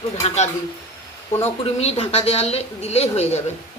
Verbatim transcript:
একটু ঢাকা দিই, পনেরো কুড়ি মিনিট ঢাকা দেওয়ালে দিলেই হয়ে যাবে।